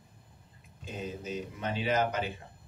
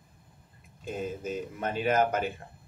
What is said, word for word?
eh, de manera pareja.